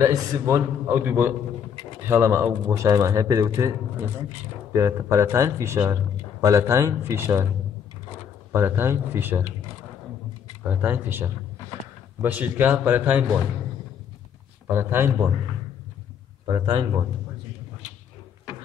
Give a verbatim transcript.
رئيس بون أو دو بون هلا ما أو بوشاي ما هي بدوته بلاتين في شهر بلاتين في شهر بلاتين في شهر بلاتين في شهر بشيل كا بلاتين بون بلاتين بون بلاتين بون